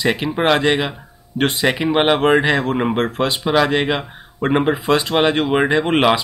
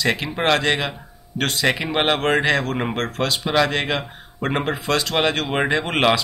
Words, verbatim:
second पर आ जाएगा, जो सेकंड वाला वर्ड है वो नंबर फर्स्ट पर आ जाएगा, और नंबर फर्स्ट वाला जो वर्ड है वो लास्ट